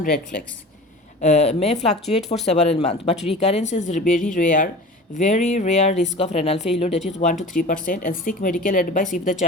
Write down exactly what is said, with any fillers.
red flags. Uh, may fluctuate for several months, but recurrence is very rare. Very rare risk of renal failure, that is one to three percent, and seek medical advice if the child